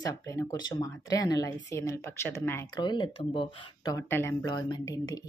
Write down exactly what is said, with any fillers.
സപ്ലൈനെ കുറിച്ച് മാത്രമേ അനലൈസ് ചെയ്യുന്നുള്ളൂ. പക്ഷെ അത് മാക്രോയിൽ എത്തുമ്പോൾ ടോട്ടൽ എംപ്ലോയ്മെൻറ്റ് ഇൻ ദി